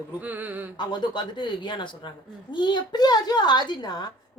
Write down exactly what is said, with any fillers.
group அவங்க வந்து உட்காந்துட்டு வியானா சொல்றாங்க, நீ எப்படி ஆஜோ ஆதினா